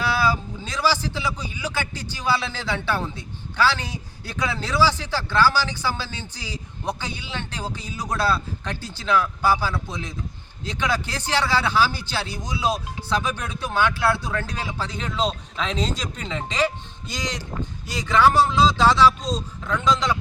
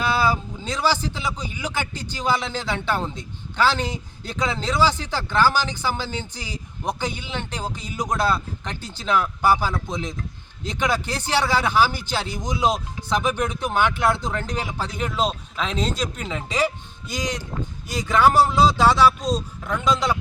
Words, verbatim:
నిర్వాసితులకు ఇల్లు కట్టించి ఇవ్వాలనేది అంటా ఉంది. కానీ ఇక్కడ నిర్వాసిత గ్రామానికి సంబంధించి ఒక ఇల్లు అంటే ఒక ఇల్లు కూడా కట్టించిన పాపాన పోలేదు. ఇక్కడ కేసీఆర్ గారు హామీ ఇచ్చారు. ఈ ఊళ్ళో సభ పెడుతూ మాట్లాడుతూ రెండు వేల పదిహేడులో ఆయన ఏం చెప్పిండంటే ఈ ఈ గ్రామంలో దాదాపు రెండు వందల